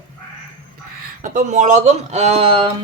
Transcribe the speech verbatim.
അപ്പോൾ മുളകും